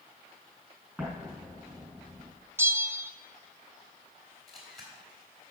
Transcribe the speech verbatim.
(no speech)